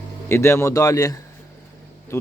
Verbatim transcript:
Ідемо далі.